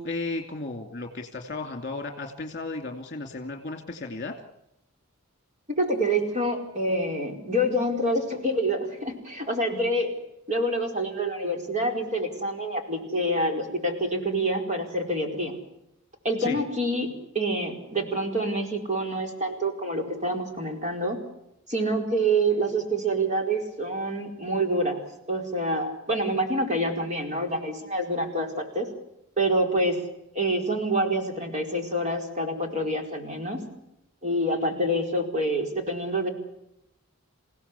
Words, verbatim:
eh, como lo que estás trabajando ahora, ¿has pensado, digamos, en hacer una, alguna especialidad? Fíjate que de hecho eh, yo ya entré a la especialidad. O sea, entré luego, luego saliendo de la universidad, hice el examen y apliqué al hospital que yo quería para hacer pediatría. El tema Sí, aquí, eh, de pronto en México, no es tanto como lo que estábamos comentando, sino que las especialidades son muy duras. O sea, bueno, me imagino que allá también, ¿no? La medicina es dura en todas partes, pero pues eh, son guardias de treinta y seis horas cada cuatro días al menos. Y aparte de eso, pues dependiendo de